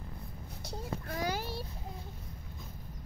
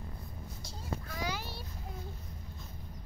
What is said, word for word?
Two eyes.